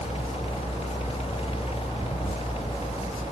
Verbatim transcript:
(no speech)